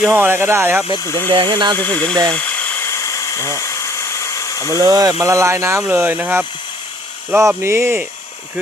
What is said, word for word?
ยี่ห้ออะไรก็ได้ครับเม็ดสีแดงๆนี่น้ำสีแดงๆนะฮะเอามาเลยมาละลายน้ำเลยนะครับรอบนี้